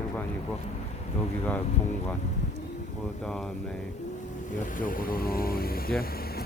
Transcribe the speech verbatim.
공간이고 여기가 본관. 그 다음에 이쪽으로는 이제